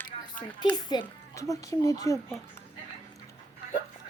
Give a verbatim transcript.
Pissin. Dur bakayım ne diyor bu.